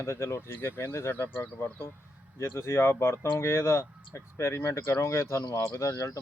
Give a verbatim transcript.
ਤਾਂ ਚਲੋ ਠੀਕ ਹੈ, ਕਹਿੰਦੇ ਸਾਡਾ ਪ੍ਰੋਡਕਟ ਵਰਤੋ। ਜੇ ਤੁਸੀਂ ਆਪ ਵਰਤੋਗੇ, ਇਹਦਾ ਐਕਸਪੈਰੀਮੈਂਟ ਕਰੋਗੇ, ਤੁਹਾਨੂੰ ਆਪ ਇਹਦਾ ਰਿਜ਼ਲਟ